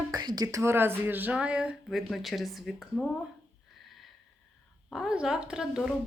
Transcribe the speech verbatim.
Дітвора з'їжджає, видно через вікно. А завтра до роботи.